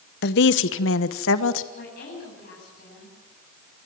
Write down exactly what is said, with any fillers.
Of these he commanded several to. Right, and compassion.